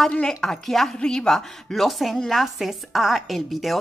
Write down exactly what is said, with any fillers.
darle aquí arriba los enlaces a el video